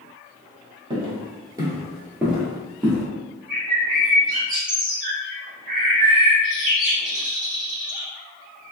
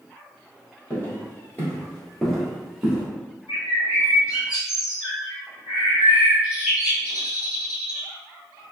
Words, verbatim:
(no speech)